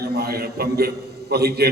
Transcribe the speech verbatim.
പങ്ക് വഹിക്കേണ്ട